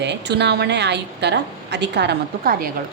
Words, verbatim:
ಚುನಾವಣೆ ಆಯುಕ್ತರ ಅಧಿಕಾರ ಮತ್ತು ಕಾರ್ಯಗಳು.